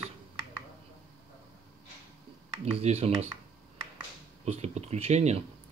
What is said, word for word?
Здесь у нас после подключения